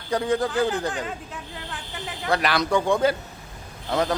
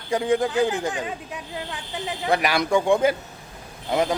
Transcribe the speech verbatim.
કરવી તો કેવી રીતે કરવી? નામ તો કહો બેન. હવે